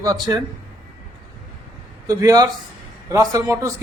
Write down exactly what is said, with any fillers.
পাচ্ছেন। তো viewers, Rasel motors